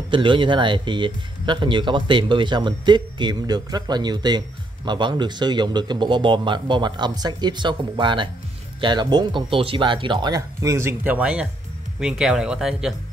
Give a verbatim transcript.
tên lửa như thế này thì rất là nhiều các bác tìm, bởi vì sao? Mình tiết kiệm được rất là nhiều tiền mà vẫn được sử dụng được cái bộ bom mà bo mạch âm sắc X sáu không một ba này, chạy là bốn con Toshiba chữ đỏ nha, nguyên zin theo máy nha, nguyên keo này có thấy chưa?